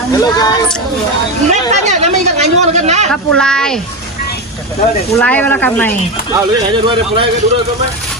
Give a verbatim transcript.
Kapulai. Pulai wala kamay.